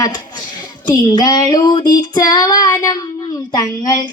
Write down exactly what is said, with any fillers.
തിങ്കളുദിച്ച വാനം തങ്ങൾ